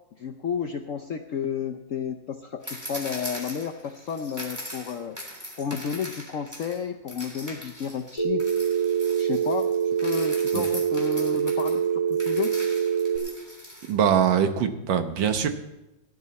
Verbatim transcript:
Du coup, j'ai pensé que tu seras, tu seras la, la meilleure personne euh, pour, euh, pour me donner du conseil, pour me donner du directif. Je sais pas, tu peux, tu peux en fait euh, me parler sur ce sujet? Bah écoute, bah, bien sûr.